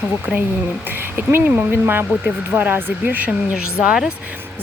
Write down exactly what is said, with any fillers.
в Україні. Як мінімум він має бути в два рази більшим, ніж зараз.